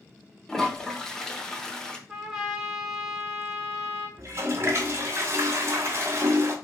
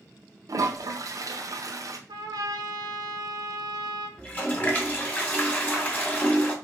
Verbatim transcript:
(no speech)